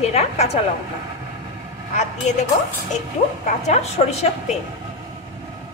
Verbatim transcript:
সেরা কাঁচা লঙ্কা আর দিয়ে দেব একটু কাঁচা সরিষার তেল।